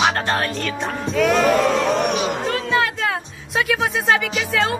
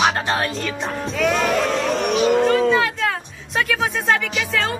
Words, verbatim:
da Anitta. Do nada. Só que você sabe que esse é o